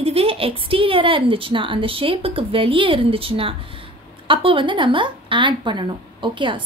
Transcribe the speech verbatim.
இதுவே எக்ஸ்டீரியரா இருந்துச்சுன்னா அந்த ஷேப்புக்கு வெளியே இருந்துச்சுன்னா அப்போ வந்து நம்ம ஆட் பண்ணணும். ஓகே.